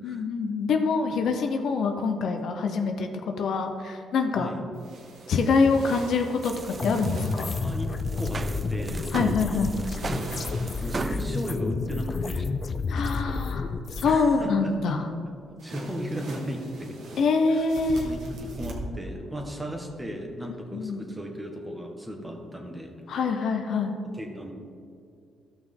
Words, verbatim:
うんうんうん。でも、東日本は今回が初めてってことは、なんかはい。違いを感じることとかってあるんですか？あ、一個あって、はいはいはい。味噌醤油が売ってなくて、はあ、そうなんだ。醤油がないんで、ええー、困って、まあ探して、なんとかうん。薄口置いてるとこがスーパーあったんで、はいはいはい。て、あの、